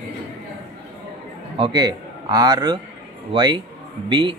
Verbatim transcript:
okay, are why B